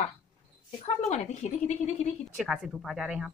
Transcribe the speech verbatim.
देखो आप लोगों ने, देखिए देखिए देखिए देखिए देखिए अच्छे खासे धूप आ जा रहे हैं यहाँ।